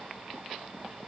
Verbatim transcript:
(no speech)